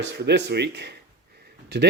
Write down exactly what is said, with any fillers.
For this week, today